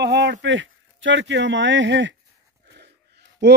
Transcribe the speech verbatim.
पहाड़ पे चढ़ के हम आए हैं। वो